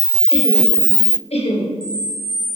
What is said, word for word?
(no speech)